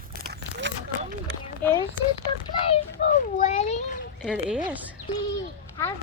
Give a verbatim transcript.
Is it the place for weddings? It is. We have